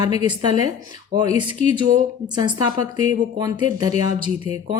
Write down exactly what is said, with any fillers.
धार्मिक स्थल है और इसकी जो संस्थापक थे वो कौन थे? दर्याव जी थे। कौन